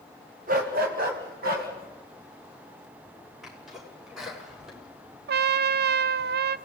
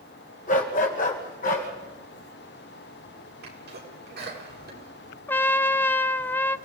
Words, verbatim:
(no speech)